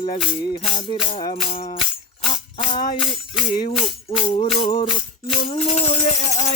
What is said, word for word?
పల్లవి అభిరామ ఆ ఈ ఊరూరు నుల్లు